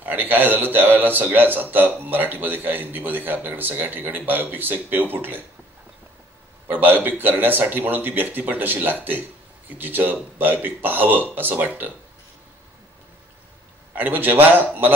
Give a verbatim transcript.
आणि काय झालं त्यावेळेला सगळ्याच आता मराठीमध्ये काय हिंदीमध्ये काय आपल्याकडे सगळ्या ठिकाणी बायोपिकचे एक पेव फुटले. पण बायोपिक करण्यासाठी म्हणून ती व्यक्ती पण तशी लागते की जिचं बायोपिक पाहावं असं वाटतं. आणि मग जेव्हा मला